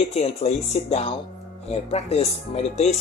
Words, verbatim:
Intently sit down and practice meditation.